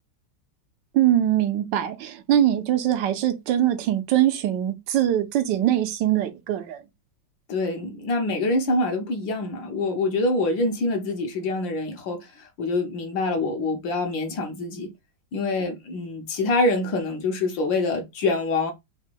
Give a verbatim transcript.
嗯，明白。那你就是还是真的挺遵循自自己内心的一个人。对，那每个人想法都不一样嘛。我我觉得我认清了自己是这样的人以后，我就明白了我我不要勉强自己。因为，嗯，其他人可能就是所谓的卷王